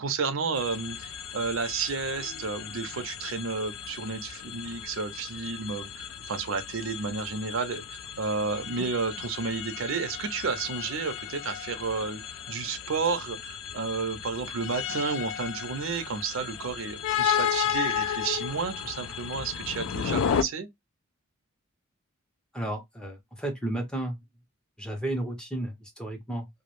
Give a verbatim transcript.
Concernant, hem, heu, la sieste, heu, ou des fois tu traînes, heu, sur Netflix, heu, film, heu, enfin sur la télé de manière générale, heu, mais, heu, ton sommeil est décalé. Est-ce que tu as songé, heu, peut-être à faire, heu, du sport, heu, par exemple le matin ou en fin de journée? Comme ça le corps est plus fatigué et réfléchit moins tout simplement. Est-ce que tu y as déjà pensé? Alors, heu, en fait, le matin, j'avais une routine historiquement